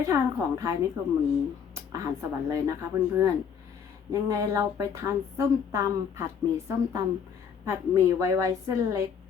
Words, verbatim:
ทานของไทยนี่คือมันอาหารสวรรค์เลยนะคะเพื่อนๆยังไงเราไปทานส้มตำผัดหมี่ส้มตำผัดหมี่ไวๆเส้นเล็ก